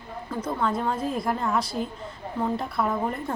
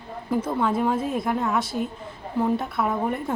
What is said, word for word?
কিন্তু মাঝে মাঝে এখানে আসি, মনটা খারাপ হলেই না